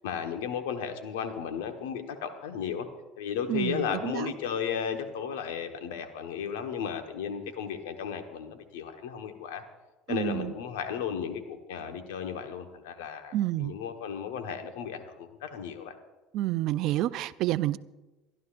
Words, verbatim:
Mà những cái mối quan hệ xung quanh của mình á cũng bị tác động khá là nhiều á. Tại vì đôi khi á Ừm, là cũng đúng muốn đi đó. chơi, a, giấc tối với lại bạn bè hoặc là người yêu lắm, nhưng mà tự nhiên cái công việc này trong ngày của mình nó bị trì hoãn, nó hông hiệu quả, cho nên là mình Ừm. cũng hoãn luôn những cái cuộc, ờ, đi chơi như vậy luôn. Thành ra là cái Ừm. những mối quan mối quan hệ nó cũng bị ảnh hưởng rất là nhiều bạn. Ừm, mình hiểu. Bây giờ mình